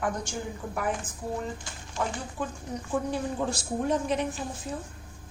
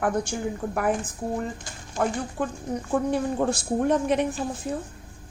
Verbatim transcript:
other children could buy in school, or you could, couldn't even go to school, I'm getting some of you.